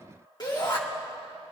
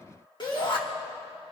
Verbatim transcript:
(no speech)